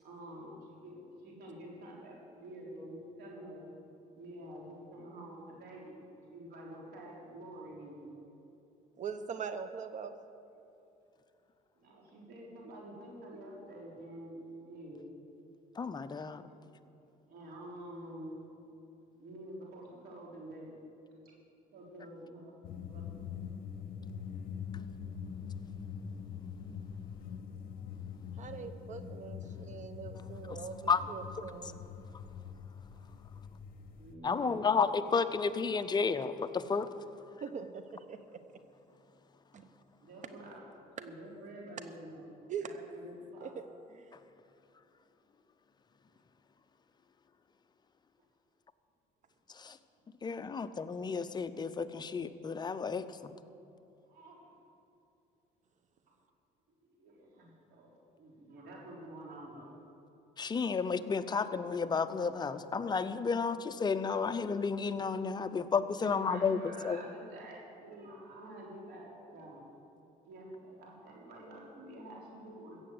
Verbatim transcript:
Um, she she couldn't get contact with me, and so she telling us, yeah, she's coming home today. She's like, well, Pastor Lori here. Was it somebody on Clubhouse? No, she said somebody was in there yesterday, and yeah. Oh my God. And um, me and the Lord told them that. How they fucking and she ain't never seen her. I won't know how they fucking if he in jail. What the fuck? Yeah, I don't think Mia said that fucking shit, but I will ask him. She ain't much been talking to me about Clubhouse. I'm like, you been on? She said, no, I haven't been getting on there. I've been focusing on my baby. So.